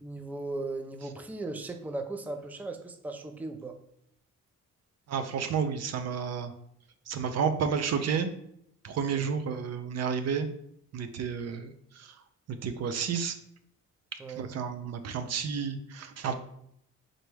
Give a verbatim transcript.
Niveau, euh, niveau prix, euh, je sais que Monaco, c'est un peu cher. Est-ce que ça t'a choqué ou pas? Ah, franchement, oui, ça m'a ça m'a vraiment pas mal choqué. Premier jour, euh, on est arrivé, on était, euh, on était quoi, six. On a Ouais. fait un- on a pris un petit, un